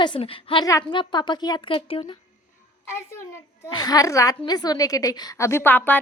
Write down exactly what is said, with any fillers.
सुनो, हर रात में आप पापा की याद करते हो ना? हर रात में सोने के टाइम अभी पापा